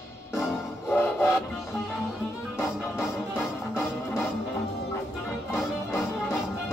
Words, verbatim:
(no speech)